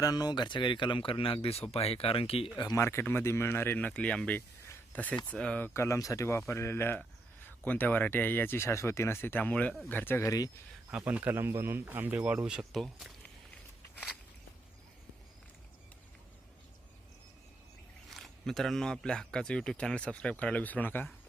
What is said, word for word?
मित्रांनो, घरच्या घरी कलम करणं अगदी सोपं आहे, कारण की मार्केटमध्ये मिळणारे नकली आंबे तसेच कलमसाठी वापरलेल्या कोणत्या व्हरायटी आहे याची शाश्वती नसते. त्यामुळे घरच्या घरी आपण कलम बनवून आंबे वाढवू शकतो. मित्रांनो, आपल्या हक्काचं यूट्यूब चॅनल सबस्क्राईब करायला विसरू नका.